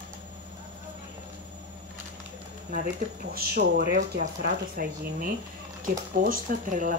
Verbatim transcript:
Να δείτε πόσο ωραίο και αφράτο θα γίνει και πώς θα τρελαθώ